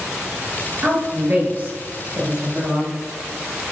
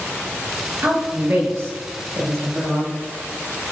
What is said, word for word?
How convinced that we can go on?